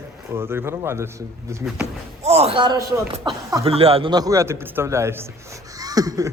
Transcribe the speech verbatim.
О, так нормально, все. О, хорошо. Бля, ну нахуя ты подставляешься?